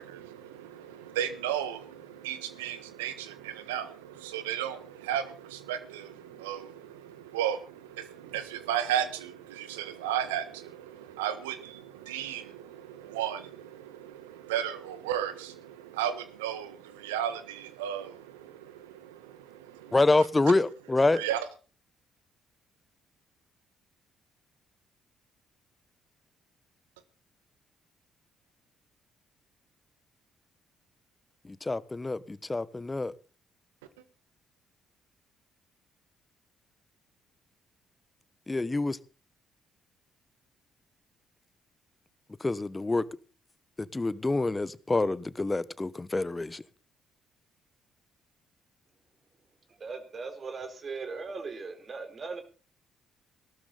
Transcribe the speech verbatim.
they know each being's nature in and out. So they don't have a perspective of, well, if if, if I had to, because you said if I had to, I wouldn't deem one better or worse. I would know the reality of right off the rip, right? Reality. You chopping up, you chopping up. Yeah, you was, because of the work that you were doing as a part of the Galactical Confederation. That, that's what I said earlier. None, none of